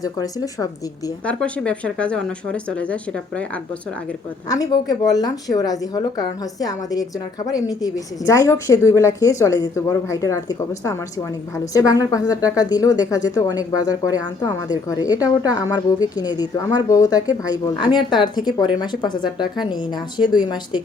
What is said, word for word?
সাহায্য করেছিল সব দিক দিয়ে। তারপর সে ব্যবসার কাজে অন্য শহরে চলে যায়, সেটা প্রায় আট বছর আগের কথা। আমি বউকে বললাম, সেও রাজি হলো, কারণ হচ্ছে আমাদের একজনের খাবার এমনিতেই বেশি। যাই হোক, সে দুই বেলা খেয়ে চলে যেত। বড় ভাইটার আর্থিক অবস্থা আমার চেয়ে অনেক ভালো। সে বাংলার পাঁচ হাজার টাকা দিলেও দেখা যেত অনেক বাজার করে আনতো আমাদের ঘরে। এটা ওটা আমার বউকে কিনে দিত। আমার বউ তাকে ভাই বলতো। আমি আর তার থেকে পরের মাসে পাঁচ হাজার টাকা নিই না। সে দুই মাস থেকে